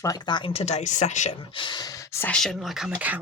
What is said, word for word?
like that in today's session. Session, like I'm a counselor.